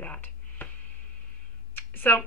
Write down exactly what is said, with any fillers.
that. So